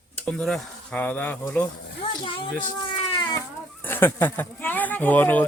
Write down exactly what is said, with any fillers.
বন্ধুরা খাওয়া দাওয়া হলো বেশ